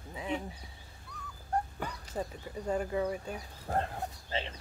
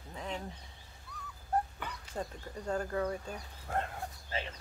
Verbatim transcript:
And then, is that, the, is that a girl right there?